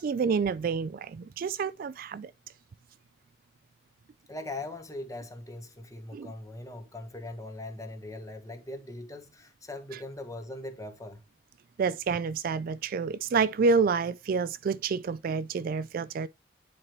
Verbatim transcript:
even in a vain way, just out of habit. Like I have also that some teens feel more com- you know confident online than in real life. Like their digital self became the version they prefer. That's kind of sad but true. It's like real life feels glitchy compared to their filtered